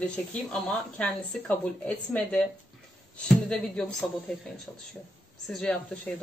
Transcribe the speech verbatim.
çekeyim ama kendisi kabul etmedi. Şimdi de videomu sabote etmeye çalışıyor. Sizce yaptığı şey doğru?